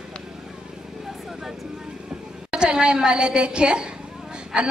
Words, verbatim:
Tangai maledeke